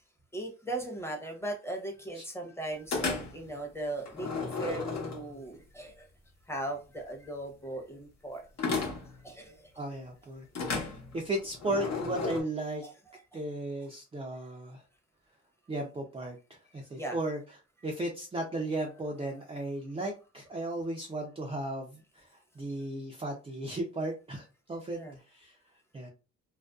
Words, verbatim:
It doesn't matter, but uh, the kids sometimes, uh, you know, the they prefer to have the adobo in pork. Oh yeah, pork. If it's pork, what I like is the liempo part, I think. Yeah. Or if it's not the liempo, then I like, I always want to have the fatty part of it. Yeah. Yeah.